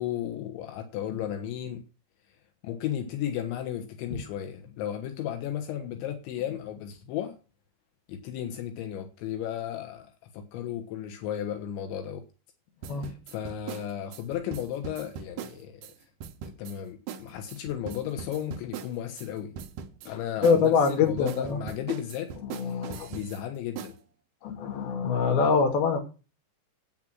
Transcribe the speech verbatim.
وقعدت اقول له انا مين، ممكن يبتدي يجمعني ويفتكرني شويه. لو قابلته بعدها مثلا بثلاث ايام او باسبوع، يبتدي ينساني تاني، وابتدي بقى افكره كل شويه بقى بالموضوع ده. اه. فخد بالك الموضوع ده يعني، انت ما ما حسيتش بالموضوع ده، بس هو ممكن يكون مؤثر قوي. انا ايوه عن طبعا نفسي الموضوع جدا. ده اه. مع جدي بالذات بيزعلني جدا. ما لا هو طبعا